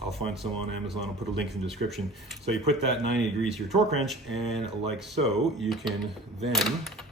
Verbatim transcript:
I'll find some on Amazon. I'll put a link in the description. So you put that ninety degrees to your torque wrench, and like so, you can then